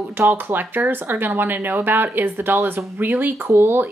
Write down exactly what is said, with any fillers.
doll collectors are going to want to know about is the doll is really cool.